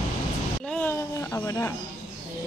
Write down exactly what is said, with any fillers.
Hola, ahora